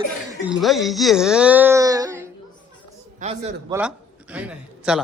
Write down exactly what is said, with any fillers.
भाई जे हा सर बोला. चला